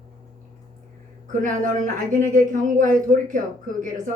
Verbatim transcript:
그러나 너는 악인에게 경고하여 돌이켜 그 길에서